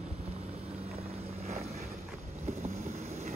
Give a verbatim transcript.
(no speech)